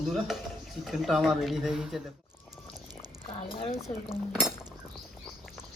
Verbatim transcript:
বন্ধুরা চিকেনটা আমার রেডি হয়ে গেছে, দেখো কালারও সেরকম।